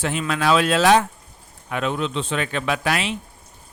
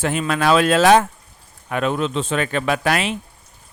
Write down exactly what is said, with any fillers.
सही मनावल जाला और औरो दूसरे के बताई।